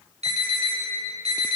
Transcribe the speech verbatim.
(no speech)